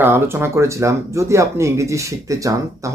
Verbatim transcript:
আলোচনা করেছিলাম, যদি আপনি ইংরেজি শিখতে চান তাহলে